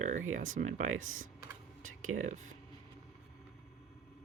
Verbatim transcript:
He has some advice to give.